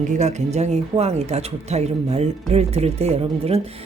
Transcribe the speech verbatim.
경기가 굉장히 호황이다, 좋다 이런 말을 들을 때 여러분들은